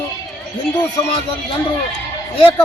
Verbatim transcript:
ಹಿಂದೂ ಸಮಾಜದ ಜನರು ಏಕ